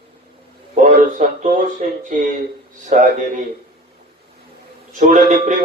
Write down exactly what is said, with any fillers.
వారు సంతోషించి సాగిరి. చూడండి ప్రియ